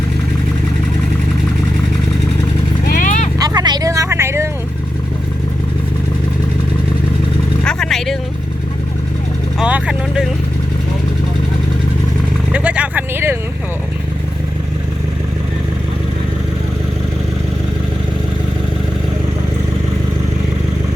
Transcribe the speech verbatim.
เอาคันไหนดึงเอาคันไหนดึงเอาคันไหนดึงอ๋อคันนู้นดึงนึกว่าจะเอาคันนี้ดึงโห